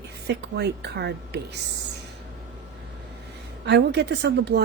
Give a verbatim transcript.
thick white card base. I will get this on the blog